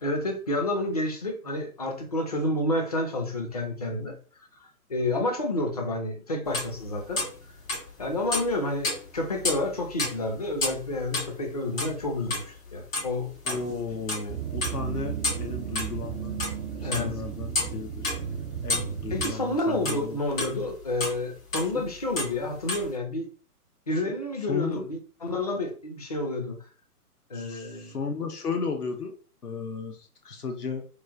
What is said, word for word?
Evet, evet. Bir yandan onu geliştirip hani artık buna çözüm bulmaya falan çalışıyordu kendi kendine. Ee, ama çok zor tabii hani tek başınasın zaten. Yani ama bilmiyorum hani köpekle beraber çok iyiydilerdi. Özellikle yani köpek öldüğünde çok üzülmüştük yani. O, Oo, o sahne benim duygulandım. Evet. Evet, Peki sonunda ne oldu? Ne oluyordu? Ee, sonunda bir şey oluyordu ya hatırlıyorum yani bir birilerini mi görüyordu? Sonunda, bir insanlarla bir, bir şey oluyordu. Ee, sonunda şöyle oluyordu. Ee, kısaca